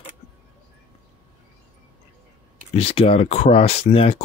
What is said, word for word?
He's got a cross neck